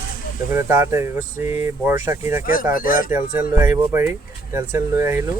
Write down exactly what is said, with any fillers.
এইফালে তাত অৱশ্যে বৰ চাকি থাকে, তাৰ পৰা তেল চেল লৈ আহিব পাৰি। তেল চেল লৈ আহিলোঁ।